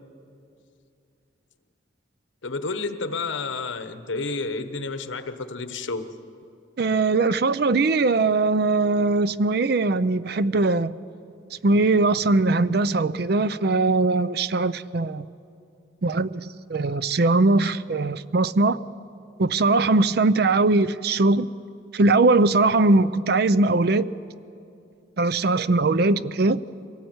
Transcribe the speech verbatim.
طب تقول لي انت بقى، انت ايه ايه الدنيا ماشيه معاك الفتره دي في الشغل؟ آه، لا الفترة دي آه، أنا اسمه إيه يعني بحب اسمه إيه أصلا هندسة وكده، فبشتغل في مهندس آه، صيانة في آه، في مصنع. وبصراحة مستمتع أوي في الشغل. في الأول بصراحة م- كنت عايز مقاولات، عايز أشتغل في المقاولات وكده.